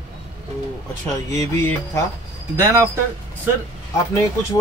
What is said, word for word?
तो अच्छा ये भी एक था। देन आफ्टर सर आपने कुछ